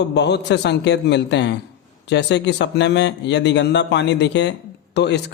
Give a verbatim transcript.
तो बहुत से संकेत मिलते हैं, जैसे कि सपने में यदि गंदा पानी दिखे तो इसका